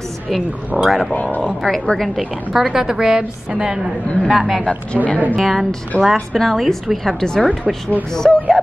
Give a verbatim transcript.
looks incredible. All right, we're gonna dig in. Carter got the ribs, and then Matt Man got the chicken. And last but not least, we have dessert, which looks so yummy.